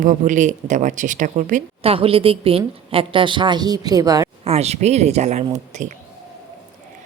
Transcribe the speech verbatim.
সম্ভব হলে দেওয়ার চেষ্টা করবেন, তাহলে দেখবেন একটা শাহি ফ্লেভার আসবে রেজালার মধ্যে।